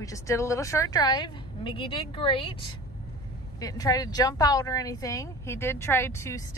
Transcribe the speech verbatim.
We just did a little short drive. Miggy did great. Didn't try to jump out or anything. He did try to